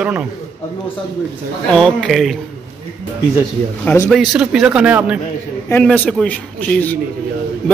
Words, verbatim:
Okay pizza चाहिए हर्ष भाई, सिर्फ पिज़्ज़ा खाना है आपने? एंड में से कोई चीज़